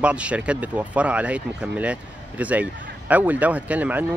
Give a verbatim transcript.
بعض الشركات بتوفرها على هيئه مكملات غذائيه. اول دواء هتكلم عنه